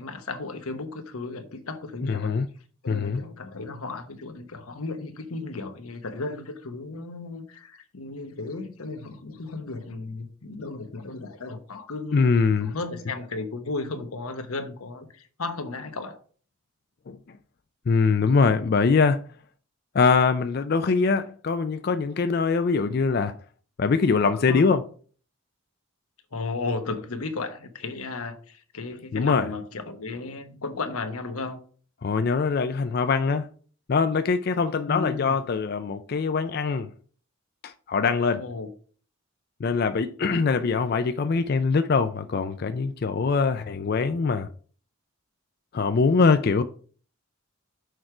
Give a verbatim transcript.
mạng xã hội, Facebook các thứ, à, TikTok các thứ Ừm nhiều ấy. hứm, Thì ừm mình, hứm. kiểu, cảm thấy là họ ví dụ như, kiểu, họ nghiện những cái tin, kiểu như, giật gân các thứ như thế, cho nên họ cũng không phân biệt, ừm, đâu được thật đâu giả đâu. Họ cứ hóng Ừm. hớt để xem cái đấy có vui không, có giật gân, có hot không đã cậu ạ. Ừm, đúng rồi, bởi, a, à, mình đ đôi khi á, có những có những cái nơi á, ví dụ như là bạn biết cái vụ lồng xe điếu hông? Ồ, ồ, từng từng biết cậu ạ. Thế, a, cái cái cái Đúng rồi. lòng mà, kiểu, cái quấn quận vào nhau, đúng không? Hồi nhỏ nó ra cái hình hoa văn á, nó nó cái cái thông tin đó là Ừm. do từ, ờ, một cái quán ăn họ đăng lên. Ồ. Nên là bây nên là bây giờ hông phải chỉ có mấy cái trang tin tức đâu, mà còn cả những chỗ, ơ, hàng quán mà họ muốn, ơ, kiểu